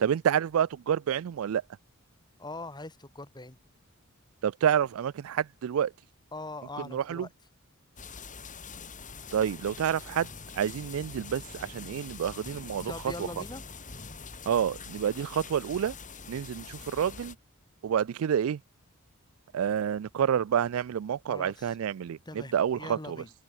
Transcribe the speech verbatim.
طب انت عارف بقى تجار بعينهم ولا لا؟ اه عارف تجار بعينهم. طب تعرف اماكن حد دلوقتي اه ممكن اعرف نروح له؟ دلوقتي. طيب لو تعرف حد عايزين ننزل بس عشان ايه نبقى واخدين الموضوع طب خطوه يلا خطوه. بينا. اه نبقى دي الخطوه الاولى، ننزل نشوف الراجل، وبعد كده ايه آه نقرر بقى هنعمل الموقع وبعد كده خلاص هنعمل ايه. تمام نبدأ أول يلا خطوة بينا. بس.